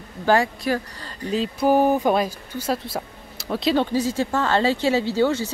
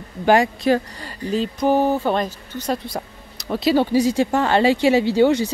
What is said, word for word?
bacs, les pots, enfin bref, tout ça, tout ça. Ok, donc n'hésitez pas à liker la vidéo. J'essaie